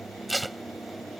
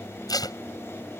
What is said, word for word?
(no speech)